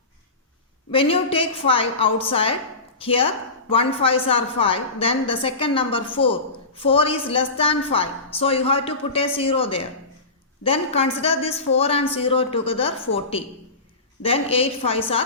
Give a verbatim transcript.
When you take five outside, here one fives are five, then the second number four. four is less than five, so you have to put a zero there. Then consider this four and zero together, forty. Then eight fives are